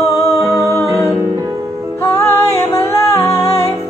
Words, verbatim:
I am alive.